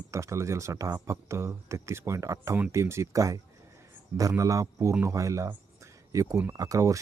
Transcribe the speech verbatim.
असलेला जलसाठा फक्त तेहतीस पॉईंट अठ्ठावन्न टी एम सी इतका आहे. धरणाला पूर्ण व्हायला एकूण अकरा वर्ष